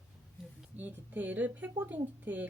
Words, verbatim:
이 디테일을 페고딩 디테일